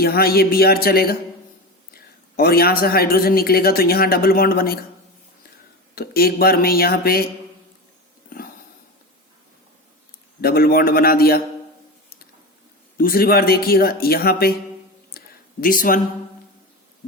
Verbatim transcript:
यहाँ ये B are चलेगा और यहाँ से हाइड्रोजन निकलेगा तो यहाँ डबल बॉन्ड बनेगा। तो एक बार मैं यहाँ पे डबल बॉन्ड बना दिया। दूसरी बार देखिएगा यहाँ पे दिस वन